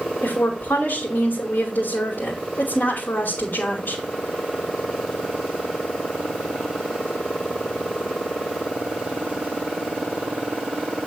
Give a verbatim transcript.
If we're punished, it means that we have deserved it. It's not for us to judge.